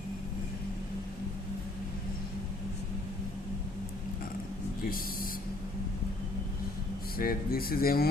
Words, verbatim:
uh, this say this is M